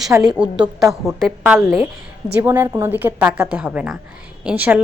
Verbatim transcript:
শালী উদ্যোক্তা হতে পারলে জীবনের কোনো দিকে তাকাতে হবে না ইনশাআল্লাহ।